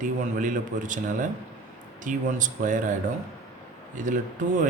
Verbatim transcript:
D one வெளியில் போயிடுச்சுனால D one square ஆகிடும். இதில் டூ